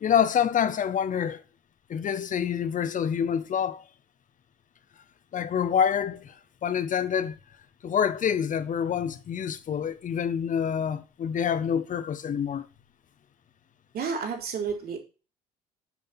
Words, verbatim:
You know, sometimes I wonder if this is a universal human flaw. Like we're wired, pun intended, to hoard things that were once useful, even uh, when they have no purpose anymore. Yeah, absolutely.